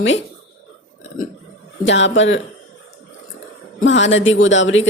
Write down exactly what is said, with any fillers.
में जहाँ पर महानदी गोदावरी